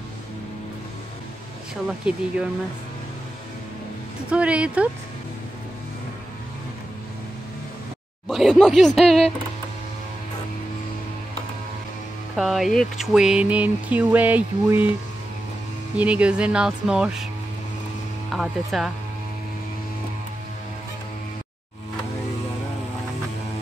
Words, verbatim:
İnşallah kediyi görmez. Tut orayı, tut. Bayılmak üzere. Kayık çuenin kiwe yui. Yine gözlerinin altı mor. Adeta.